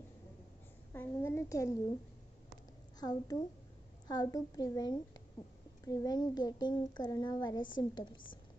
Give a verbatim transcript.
I'm gonna tell you how to how to prevent prevent getting coronavirus symptoms.